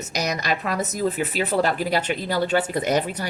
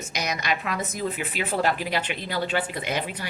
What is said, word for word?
And I promise you, if you're fearful about giving out your email address, because every time